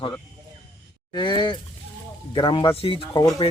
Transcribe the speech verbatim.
গ্রামবাসী খবর পেয়ে